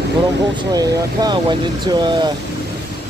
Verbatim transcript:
But unfortunately, our car went into a